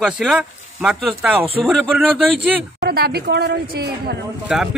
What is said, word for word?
आसला मात्र ता अशुभ परिणत होती दाबी कौन रही दाबी